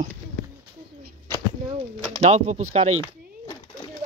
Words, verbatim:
Não. Dá uma pra buscar aí.